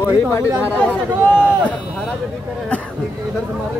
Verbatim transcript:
वही पार्टी धारा धारा जो भी करे इधर से मार